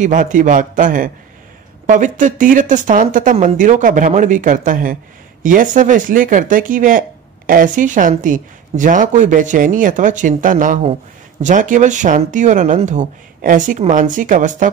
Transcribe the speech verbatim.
की भांति भागता है, पवित्र तीर्थ स्थान तथा मंदिरों का भ्रमण भी करता है। यह सब इसलिए करता है कि वह ऐसी शांति जहाँ कोई बेचैनी अथवा चिंता ना हो, जहाँ केवल शांति और आनंद हो, ऐसी मानसिक अवस्था